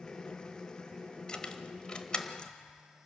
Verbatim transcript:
(no speech)